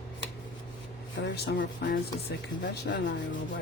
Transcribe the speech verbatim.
Other summer plans is the convention, and I will buy